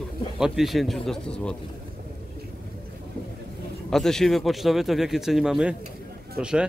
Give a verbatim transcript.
Od pięćdziesięciu do stu złotych. A te siwy pocztowe to w jakiej cenie mamy? Proszę?